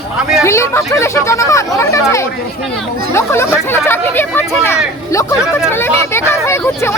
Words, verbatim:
দিল্লির পক্ষে দেশের জনগণ লক্ষ লক্ষ ছেলে চাকরি দিয়ে পাচ্ছে না, লক্ষ লক্ষ ছেলে মেয়ে বেকার হয়ে ঘুরছে।